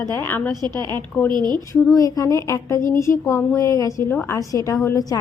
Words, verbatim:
দেয় আমরা সেটা অ্যাড করিনি, শুধু এখানে একটা জিনিসই কম হয়ে গেছিলো আর সেটা হলো